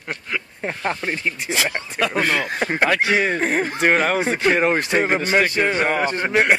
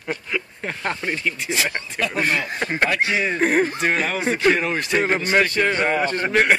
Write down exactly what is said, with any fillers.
How did he do that, dude? I don't know. I can't, dude. I was the kid always taking the stickers off.